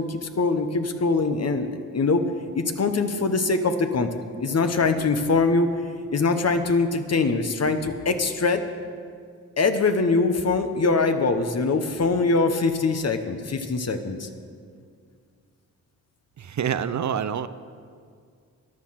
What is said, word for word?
keep scrolling, keep scrolling, and you know, it's content for the sake of the content. It's not trying to inform you, it's not trying to entertain you, it's trying to extract ad revenue from your eyeballs, you know, from your fifty seconds, fifteen seconds. Yeah, I know, I know.